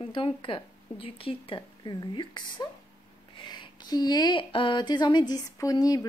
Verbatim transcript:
donc du kit luxe qui est euh, désormais disponible